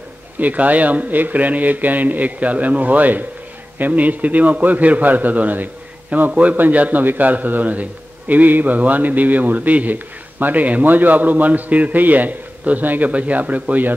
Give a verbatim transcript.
એ કાયમ એક રેને એક કેણીને એક ચાલુ એમનું હોય, એમની સ્થિતિમાં કોઈ ફેરફાર થતો નથી, એમાં કોઈ પણ જાતનો વિકાર થતો નથી. એવી ભગવાનની દિવ્ય મૂર્તિ છે. માટે એમાં જો આપણું મન સ્થિર થઈ જાય તો શું કે પછી આપણે કોઈ જાત